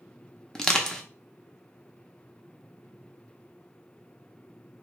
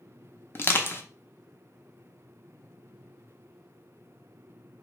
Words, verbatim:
(no speech)